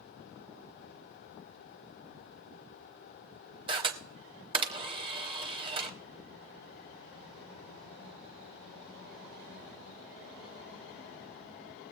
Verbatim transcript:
(no speech)